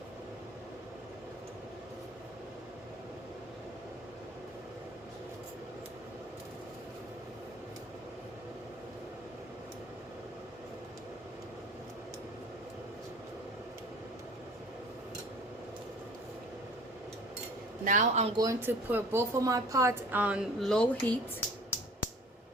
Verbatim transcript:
Now I'm going to put both of my pots on low heat.